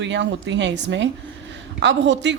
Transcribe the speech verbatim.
सुइयाँ होती हैं इसमें। अब होती